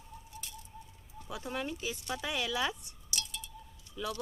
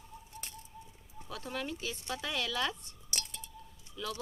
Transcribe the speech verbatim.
প্রথমে আমি তেজপাতা এলাচ লবঙ্গ